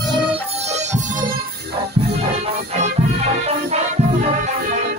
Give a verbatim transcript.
(no speech)